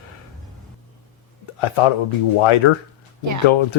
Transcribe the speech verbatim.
I thought it would be wider yeah. going through